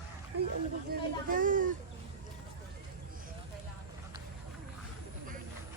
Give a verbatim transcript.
Ay, ang ganda.